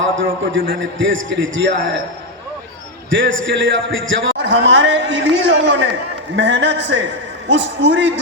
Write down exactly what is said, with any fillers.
बहादुरों को जिन्होंने देश के लिए जिया है, देश के लिए अपनी जवान, हमारे इन्हीं लोगों ने मेहनत से उस पूरी